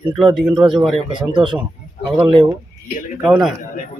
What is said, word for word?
ఇంట్లో దిగిన రోజు వారి యొక్క సంతోషం అవదలేవు. కావున